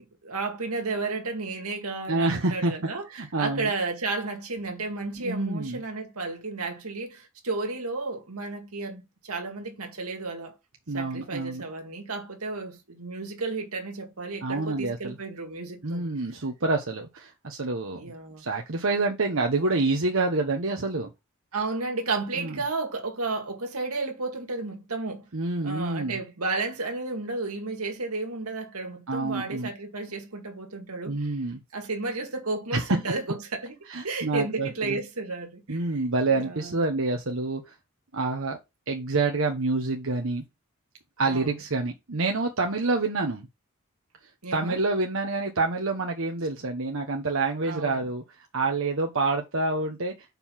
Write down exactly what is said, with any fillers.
ఆపినదెవరట నేనేగా ఆ! అని అంటాడు గదా! అక్కడ అవును. చాలా నచ్చింది. అంటే మంచి హ్మ్. ఎమోషన్ అనేది పలికింది. యాక్చువల్లీ స్టోరీలో మనకి అన్ చాలా మందికి నచ్చలేదు అలా. అవును. సాక్రిఫైజెస్ అవును. అవన్నీ. కాకపోతే స్ మ్యూజికల్ హిట్ అనే చెప్పాలి. ఎక్కడికో అవునండి. అసలు. తీసుకెళ్ళిపోయిండ్రు మ్యూజిక్‌తోని. హ్మ్. సూపరసలు. అసలు యాహ్! సాక్రిఫైస్ అంటే ఇంగ అది గూడా ఈజీ గాదు గదండీ అసలు. అవునండి. హ్మ్. కంప్లీట్‌గా ఒక ఒక ఒక సైడే ఎళ్ళిపోతుంటది మొత్తము. హ్మ్. ఆహ్, హ్మ్. అంటే బ్యాలన్స్ అనేది ఉండదు. ఈమె చేసేదేమి ఉండదక్కడ. మొత్తం అవును. వాడే హ్మ్. సాక్రిఫైస్ చేసుకుంటా పోతుంటాడు. హ్మ్. ఆ సినిమా చూస్తే కోపమొస్తుంటది ఒక్కొక్కసారి. నాకు ఎందుకిట్లా అసలు చేస్తుర్రా అని. హ్మ్. భలే యాహ్! అనిపిస్తదండి అసలు. ఆహ్, ఎగ్జాక్ట్‌గా మ్యూజిక్ గాని, ఆ అవును. లిరిక్స్ గాని. నేను తమిళ్‌లో విన్నాను. యాహ్! తమిళ్‌లో విన్నాను గానీ, తమిళ్‌లో మనకేం తెలుసండి. నాకంత లాంగ్వేజ్ అవును. రాదు. ఆళ్ళేదో పాడుతా ఉంటే